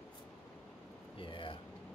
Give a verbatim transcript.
Yeah.